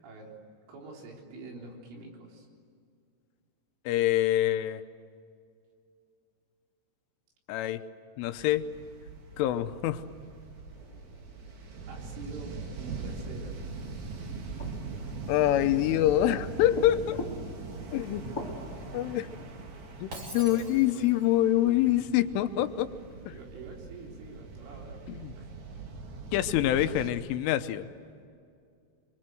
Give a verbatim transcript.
A ver, ¿cómo se despiden los químicos? Eh, ay, no sé cómo. Ha sido un placer. Ay, Dios. Es buenísimo, es buenísimo. Igual, igual sí, sí, controlado, ¿eh? ¿Qué hace una abeja en el gimnasio?